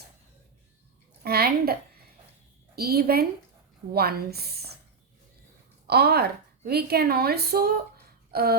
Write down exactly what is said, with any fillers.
and even ones. Or we can also uh,